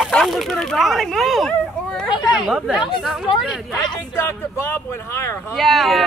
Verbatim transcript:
Oh, look what I got. Dominic, move! I love that. that good, yeah. I think Doctor Bob went higher, huh? Yeah. yeah.